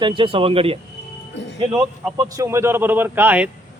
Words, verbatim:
त्यांचे सवंगडी आहेत. हे लोक अपक्ष उमेदवाराबरोबर का आहेत